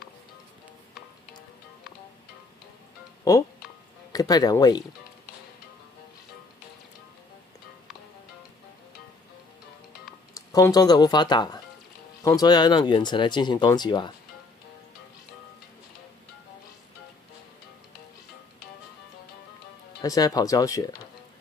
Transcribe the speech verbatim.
哦，可以派两位。空中的无法打，空中要让远程来进行攻击吧。他现在跑教学。